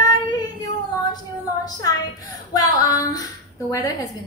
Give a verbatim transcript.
New launch, new launch time. Well, um, the weather has been